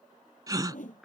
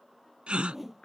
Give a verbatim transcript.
(no speech)